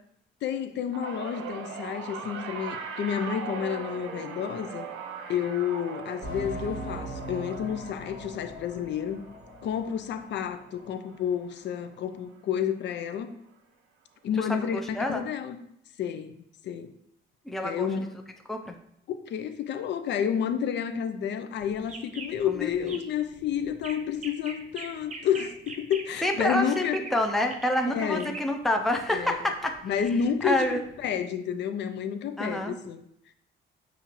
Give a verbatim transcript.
Tem, tem uma loja, tem um site assim que também, que minha mãe, como ela não é vaidosa, eu, às vezes, o que eu faço? Eu entro no site, o site brasileiro, compro sapato, compro bolsa, compro coisa pra ela e E tu mando sabe o entregar gosto na casa dela? dela. Sei, sei. E ela É, gosta de tudo eu, que tu compra? o quê? Fica louca. Aí eu mando entregar na casa dela, aí ela fica, Oh, meu meu Deus, Deus. minha filha, eu tava precisando tanto. Sempre, Mas elas sempre nunca, estão, né? Elas nunca vão dizer que é, não tava. é, mas nunca, tipo, Ai, pede, entendeu? Minha mãe nunca pede, aham. assim.